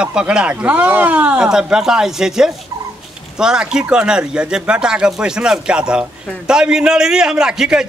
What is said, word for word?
पकड़ा के हाँ। बेटा ऐसे छे तोरा की कहना रिया जे बेटा के वैष्णव क्या था तब ई नररी हमरा की कह